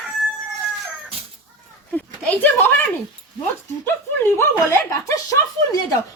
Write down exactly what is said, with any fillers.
এই যে মহারানী রোজ দুটো ফুল নিব বলে গাছের সব ফুল নিয়ে যাও,